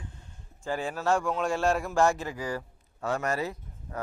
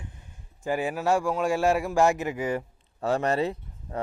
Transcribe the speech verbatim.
சரி, என்னென்னா இப்போ உங்களுக்கு எல்லாருக்கும் பேக் இருக்குது, அதே மாதிரி